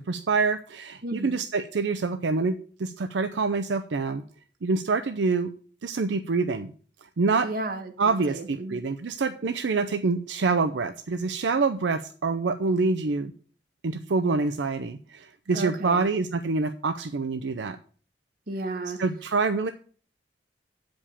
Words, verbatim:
perspire, you can Mhm. just say say to yourself, "Okay, I'm gonna just t try to calm myself down." You can start to do just some deep breathing. Not Yeah, obvious deep meditating. breathing, but just start make sure you're not taking shallow breaths because the shallow breaths are what will lead you into full-blown anxiety because your Okay. body is not getting enough oxygen when you do that. Yeah. So try really